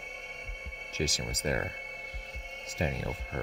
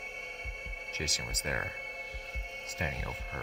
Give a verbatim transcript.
Jason was there, standing over her.